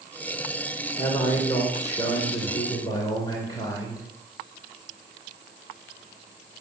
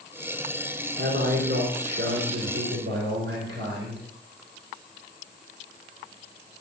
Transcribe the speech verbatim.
Have I not shunned and hated by all mankind?